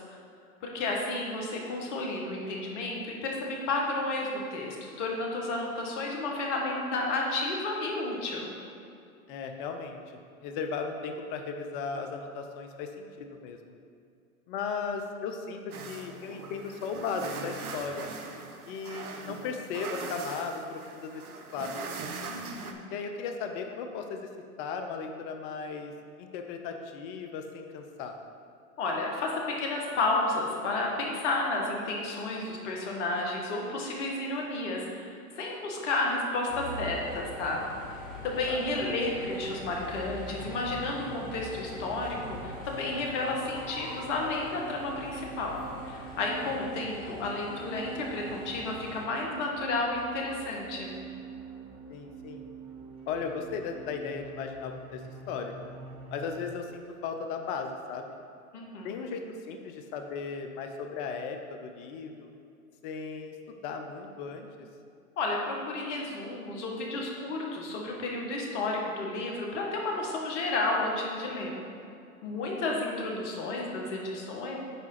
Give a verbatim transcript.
porque assim você consolida o entendimento e percebe padrões no texto, tornando as anotações uma ferramenta ativa e útil. É, realmente. Reservar um tempo para revisar as anotações faz sentido mesmo. Mas eu sinto que eu entendo só o básico da história e não percebo as camadas profundas desses clássicos. E aí eu queria saber como eu posso exercitar uma leitura mais interpretativa sem cansar. Olha, faça pequenas pausas para pensar nas intenções dos personagens ou possíveis ironias, sem buscar respostas certas, tá? Também reler trechos marcantes, imaginando o contexto histórico, também revela sentidos além da trama principal. Aí, com o tempo, a leitura interpretativa fica mais natural e interessante. Sim, sim. Olha, eu gostei da, da ideia de imaginar o contexto histórico, mas às vezes eu sinto falta da base, sabe? Tem um Uhum. jeito simples de saber mais sobre a época do livro, sem estudar muito antes? Olha, procure resumos ou vídeos curtos sobre o período histórico do livro para ter uma noção geral antes de ler. Muitas introduções das edições